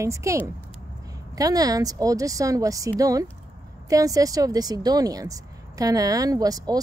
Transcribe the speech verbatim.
came. Canaan's oldest son was Sidon, the ancestor of the Sidonians. Canaan was also